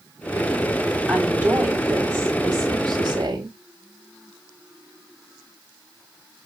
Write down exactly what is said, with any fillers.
I'm enjoying this, he seems to say.